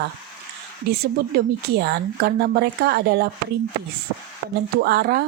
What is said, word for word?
Disebut demikian karena mereka adalah perintis, penentu arah,